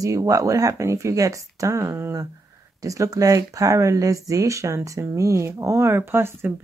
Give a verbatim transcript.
What would happen if you get stung? This look like paralyzation to me, or possibly